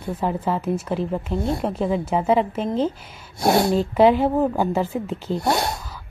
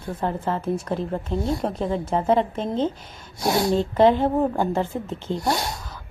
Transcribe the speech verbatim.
तो साढ़े सात इंच करीब रखेंगे, क्योंकि अगर ज़्यादा रख देंगे तो जो मेकर है वो अंदर से दिखेगा